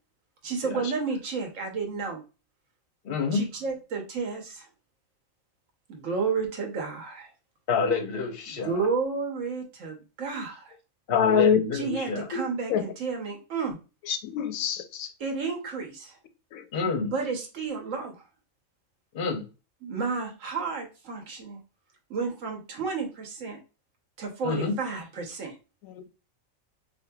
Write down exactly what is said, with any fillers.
She said, well, let me check. I didn't know. Mm-hmm. She checked the test. Glory to God. Hallelujah. Glory to God. Hallelujah. She had to come back and tell me, mm, Jesus. It increased, mm. but it's still low. Mm. My heart functioning went from twenty percent to forty-five percent. Mm-hmm.